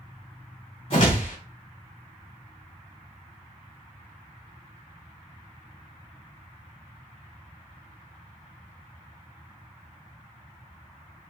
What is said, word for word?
(no speech)